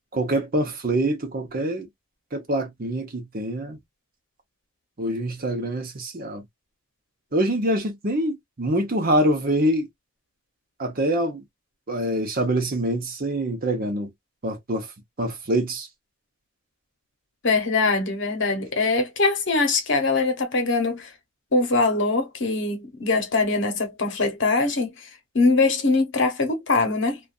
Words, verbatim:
qualquer panfleto, qualquer, qualquer plaquinha que tenha, hoje o Instagram é essencial. Hoje em dia a gente nem muito raro ver até é, estabelecimentos entregando pan- pan- panfletos. Verdade, verdade. É porque assim, acho que a galera tá pegando o valor que gastaria nessa panfletagem e investindo em tráfego pago, né?